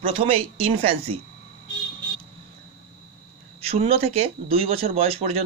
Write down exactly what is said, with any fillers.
প্রথমেই ইনফ্যান্সি, শূন্য থেকে দুই বছর বয়স পর্যন্ত